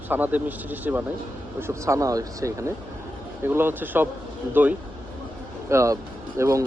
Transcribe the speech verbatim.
ছানাতে মিষ্টি টিষ্টি বানাই, ওইসব ছানা হচ্ছে এখানে। এগুলো হচ্ছে সব দই এবং